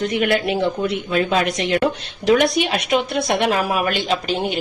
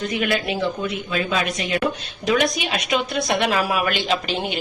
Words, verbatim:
துதிகளை நீங்க கூறி வழிபாடு செய்யணும். துளசி அஷ்டோத்திர சதநாமாவளி அப்படின்னு